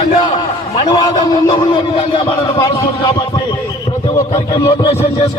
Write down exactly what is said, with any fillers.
మనవాదం ఉన్న ఉన్న విధంగా మనల్ని పాటిస్తుంది కాబట్టి ప్రతి ఒక్కరికి మోటివేషన్ చేసుకుంటాం.